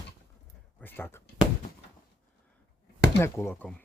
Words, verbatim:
Ось так. Не кулаком.